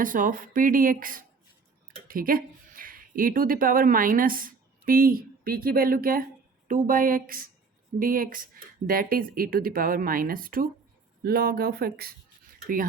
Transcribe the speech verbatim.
Of P D x, ठीक है। ई to the power minus P, P की value क्या है two by x D x, that is E to the power minus two log of x. तो यहाँ